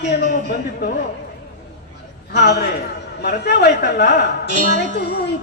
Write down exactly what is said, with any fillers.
ಏನೋ ಬಂದಿತ್ತು ಆದ್ರೆ ಮರತೆ ಹೋಯ್ತಲ್ಲ.